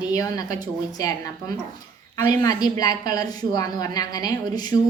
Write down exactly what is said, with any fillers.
മതിയോ എന്നൊക്കെ ചോദിച്ചായിരുന്നു. അപ്പം അവർ മതി ബ്ലാക്ക് കളർ ഷൂ ആണെന്ന് പറഞ്ഞാൽ അങ്ങനെ ഒരു ഷൂ